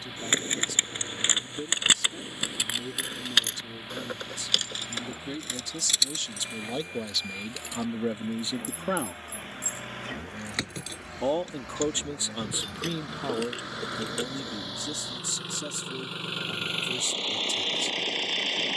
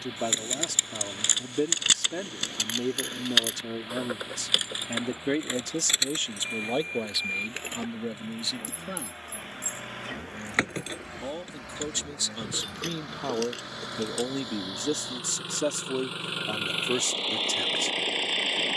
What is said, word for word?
by gas power had been spent on naval and military revenues, and that great anticipations were likewise made on the revenues of the Crown. All encroachments on supreme power could only be resisted successfully on the first attempt.